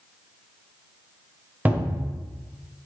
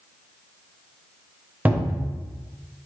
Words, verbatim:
(no speech)